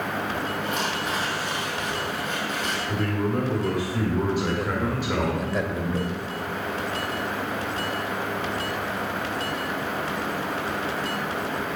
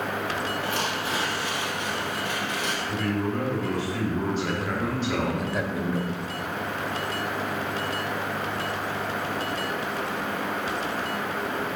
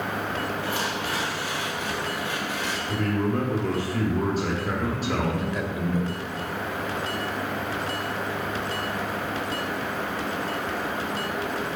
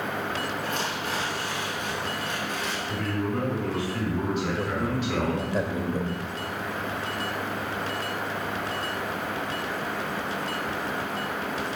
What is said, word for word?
Do you remember those few words I cannot tell? Ingat dulu.